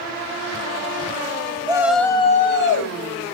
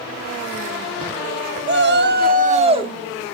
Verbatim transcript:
(no speech)